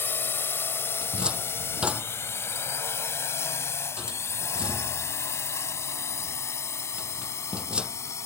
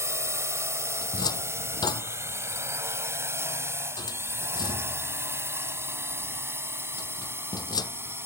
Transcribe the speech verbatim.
(no speech)